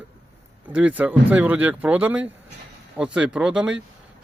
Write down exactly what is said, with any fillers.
Дивіться, оцей вроді як проданий, оцей проданий.